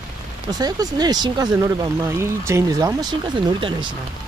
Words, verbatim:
最悪ね、新幹線乗ればまあいいっちゃいいんですが、あんま新幹線乗りたいないしな。